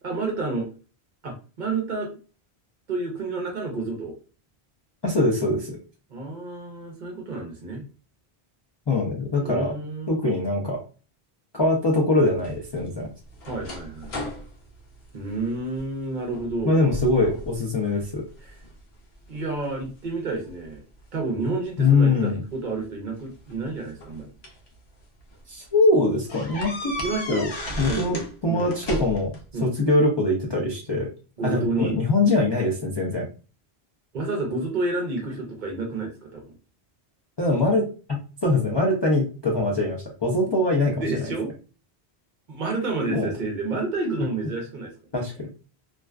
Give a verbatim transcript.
あ、マルタの、あ、マルタという国の中のゴゾ島。あ、そうです、そうです。ああ、そういうことなんですね。そうなんです。だうーから、ん。特になんか変わったところじゃないです、全然。はいはいはい。うーん、なるほまあでど。もすごいおすすめです。いやー、行ってみたいですね。多分日本人ってうそんな行ったん。ことある人いなく、いないじゃないですか、あんまり。そうですかね。まあ結いました。構、僕の友うん。達とかもうん。卒業旅行で行ってたりして、ゴあ、でもにゾ島に日本人はいないですね、全然。わざわざゴゾ島を選んで行く人とかいなくないですか、多分。でもマル、あ、そうですね。マルタに行った友達がいました。ボソ島はいないかもしでしょ？れないですね。マルタまでですよ、もせいで。マルタ行くのも珍しくないですか？う、確かに。